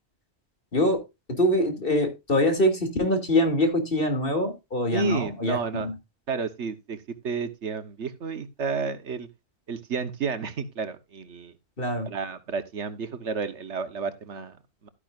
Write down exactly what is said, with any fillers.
Yo, ¿tú vi- eh, todavía sigue existiendo Chillán Viejo y Chillán Nuevo? ¿O ya Sí, no? ¿O ya no, no. no? Claro, sí, sí existe Chillán Viejo y está el, el Chillán Chillán, y claro. Y el- Claro. para, para Chillán Viejo, claro, el- el- la, la parte más,